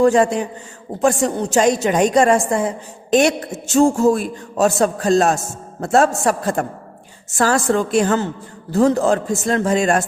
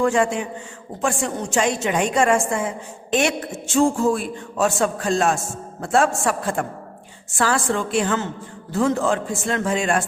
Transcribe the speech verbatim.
हो जाते हैं। ऊपर से ऊंचाई चढ़ाई का रास्ता है, एक चूक हुई और सब खल्लास, मतलब सब खत्म। सांस रोके हम धुंध और फिसलन भरे रास्ते